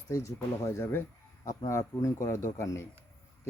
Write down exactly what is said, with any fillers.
ঝুপলো হয়ে যাবে, আপনার আর প্রুনিং করার দরকার নেই। তো